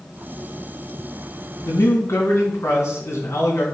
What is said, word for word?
The new governing press is an oligarch